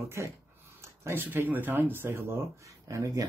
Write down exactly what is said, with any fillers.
Okay, thanks for taking the time to say hello. And again,